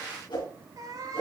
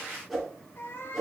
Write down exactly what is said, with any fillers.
(no speech)